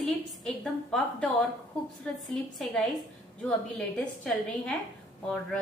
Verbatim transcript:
sleeves एकदम puffed और खूबसूरत स्लीव्स है गाइस, जो अभी लेटेस्ट चल रही हैं और